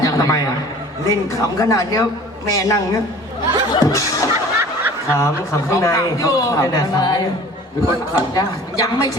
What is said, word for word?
ยังทำไมอ่ะเล่นขำขนาดเนี้ยแม่นั่งเนี้ยขำขำข้างในอยู่ในไหนมีคนขำยากยังไม่